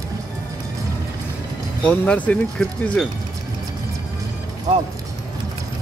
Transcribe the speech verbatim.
Onlar senin kırk bizim. Al.